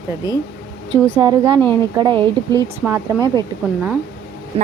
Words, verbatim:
చూసారుగా నేను ఇక్కడ ఎయిట్ ప్లీట్స్ మాత్రమే పెట్టుకున్నా.